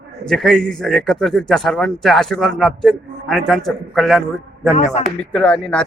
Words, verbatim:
जे काही एकत्र येतील त्या सर्वांचे आशीर्वाद लाभतील आणि त्यांचं खूप कल्याण होईल. धन्यवाद. मित्र आणि नाते